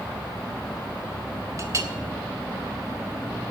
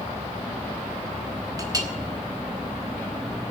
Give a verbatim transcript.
(no speech)